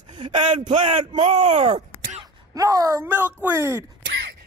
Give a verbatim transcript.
and plant more, more milkweed.